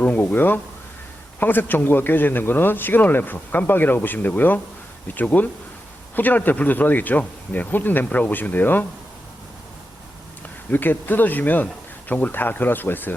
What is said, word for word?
이런 거고요. 황색 전구가 껴져 있는 거는 시그널 램프, 깜빡이라고 보시면 되고요. 이쪽은 후진할 때 불도 들어야 되겠죠. 네, 후진 램프라고 보시면 돼요. 이렇게 뜯어주면 전구를 다 교환할 수가 있어요.